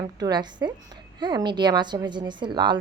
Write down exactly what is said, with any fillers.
একটু রাখছে, হ্যাঁ মিডিয়াম আঁচে ভেজে নিয়েছি। লাল